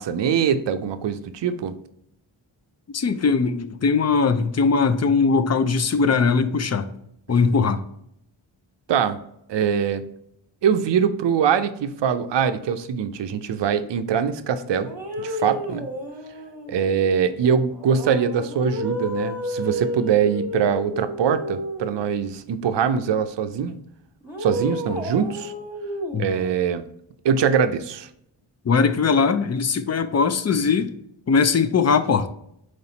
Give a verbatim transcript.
maçaneta, alguma coisa do tipo? Sim, tem, tem uma, tem uma, tem um local de segurar ela e puxar, ou empurrar. Tá. é, Eu viro pro Arik e falo, Arik, é o seguinte, a gente vai entrar nesse castelo, de fato, né? É, e eu gostaria da sua ajuda, né? Se você puder ir para outra porta, para nós empurrarmos ela sozinha, sozinhos, não, juntos, é, eu te agradeço. O Eric vai lá, ele se põe a postos e começa a empurrar a porta.